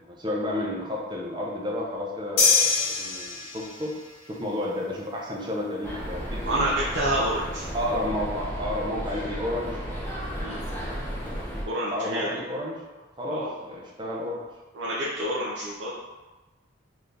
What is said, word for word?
سيبك بقى من خط الارض ده بقى، خلاص كده شفته. شوف موضوع الداتا، شوف احسن شبكه ليك فين. انا جبتها اورنج. اقرب موقع اقرب موقع ليك اورنج. اورنج هنا. اورنج خلاص اشتغل اورنج. وانا جبت اورنج وبقى